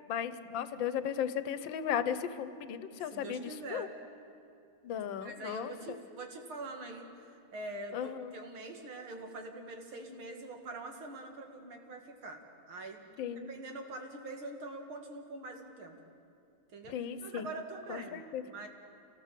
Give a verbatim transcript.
Mas, nossa, Deus abençoe que você tenha se livrado desse fumo. Menino do céu, Se Deus sabia disso? quiser. Não. Não, Mas aí eu vou te, nossa. vou te falando aí. É, eu tô- Aham, tem um mês, né? Eu vou fazer primeiro seis meses e vou parar uma semana para ver como é que vai ficar. Aí, sim, dependendo, eu paro de vez ou então eu continuo por mais um tempo. Entendeu? sim, Mas agora eu sim. tô Com bem. certeza. Mas